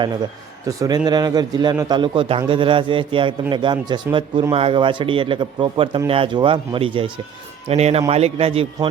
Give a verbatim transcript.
નગર તો સુરેન્દ્રનગર જિલ્લાનો તાલુકો ધાંગધ્રા છે, ત્યાં તમને ગામ જસમતપુરમાં આ વાછડી એટલે કે પ્રોપર તમને આ જોવા મળી જાય છે. અને એના માલિકના જે ફોન